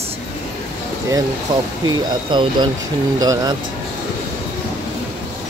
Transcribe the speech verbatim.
Yan, coffee atau Dunkin Donut.